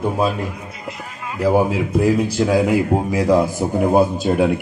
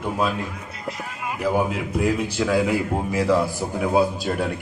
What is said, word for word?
కుటుంబాన్ని దేవా మీరు ప్రేమించిన ఆయన ఈ భూమి మీద సుఖ నివాసం చేయడానికి